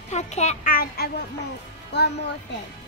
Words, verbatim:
packet and I want more, one more thing.